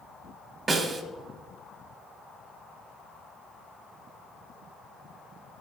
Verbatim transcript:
(no speech)